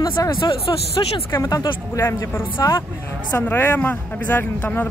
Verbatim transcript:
На самом деле, Со Со Сочинская, мы там тоже погуляем, где паруса, Сан-Ремо, обязательно там надо